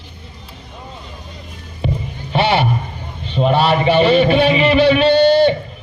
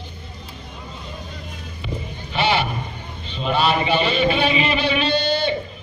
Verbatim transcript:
हा स्वराज गाव